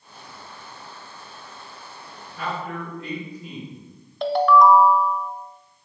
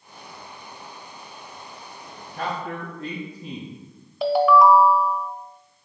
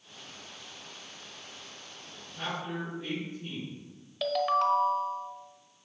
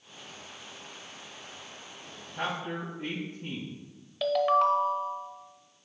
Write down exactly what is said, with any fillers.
Chapter eighteen.